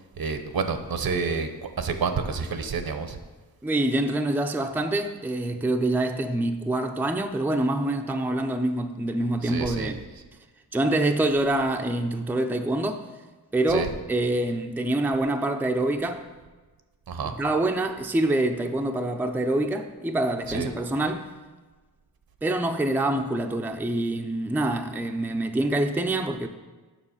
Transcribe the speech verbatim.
Eh, bueno, no sé cu- hace cuánto que haces calistenia vos. Y yo entreno ya hace bastante, eh, creo que ya este es mi cuarto año, pero bueno, más o menos estamos hablando del mismo, del mismo Sí, tiempo sí, de... Yo antes de esto yo era eh, instructor de taekwondo, sí. pero eh, tenía una buena parte aeróbica. Ajá, Estaba buena, sirve el taekwondo para la parte aeróbica y para la sí, defensa personal, pero no generaba musculatura. Y nada, eh, me metí en calistenia porque